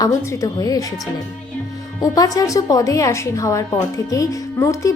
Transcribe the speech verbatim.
আমন্ত্রিত হয়ে এসেছিলেন। উপাচার্য পদে আসীন হওয়ার পর থেকেই মূর্তি